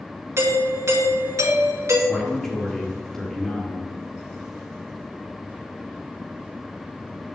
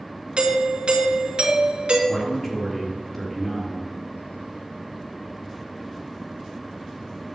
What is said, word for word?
White majority, thirty-nine.